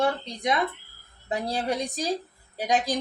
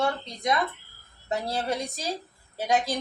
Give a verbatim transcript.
Pizza বানিয়ে ফেলেছি। এটা কিন্তু